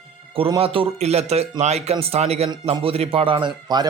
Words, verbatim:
കുറുമാത്തൂർ ഇല്ലത്ത് നായ്ക്കൻ സ്ഥാനികൻ നമ്പൂതിരിപ്പാടാണ് പാര